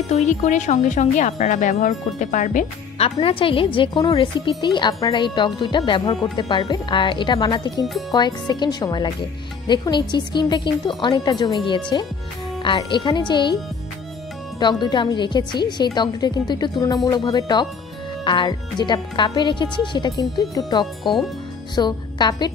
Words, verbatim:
তৈরি করে সঙ্গে সঙ্গে আপনারা ব্যবহার করতে পারবেন। আপনারা চাইলে যে কোনো রেসিপিতেই আপনারা এই টক দইটা ব্যবহার করতে পারবেন। আর এটা বানাতে কিন্তু কয়েক সেকেন্ড সময় লাগে। দেখুন এই চিজ ক্রিমটা কিন্তু অনেকটা জমে গিয়েছে। আর এখানে যে এই টক দইটা আমি রেখেছি সেই টক দইটা কিন্তু একটু তুলনামূলকভাবে টক, আর যেটা কাপে রেখেছি সেটা কিন্তু একটু টক কম। সো কাপে